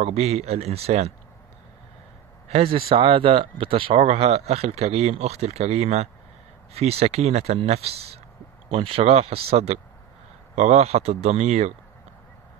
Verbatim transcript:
به الإنسان. هذه السعادة بتشعرها أخي الكريم أختي الكريمة في سكينة النفس وانشراح الصدر وراحة الضمير